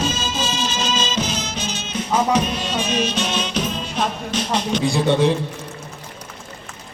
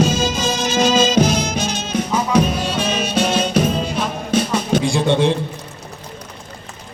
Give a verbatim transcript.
বিজেতাদের